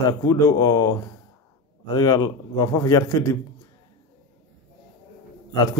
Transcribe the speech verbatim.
ku dhow oo adiga goofaf yar kadib aad